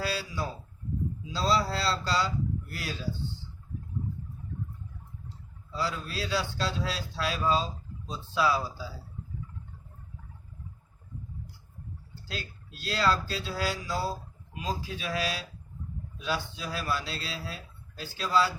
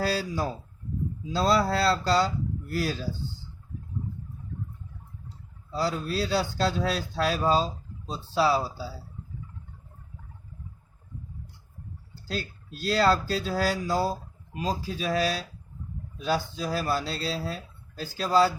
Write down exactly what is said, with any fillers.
है नौ, नवा है आपका वीर रस, और वीर रस का जो है स्थायी भाव उत्साह होता है। ठीक, ये आपके जो है नौ मुख्य जो है रस जो है माने गए हैं। इसके बाद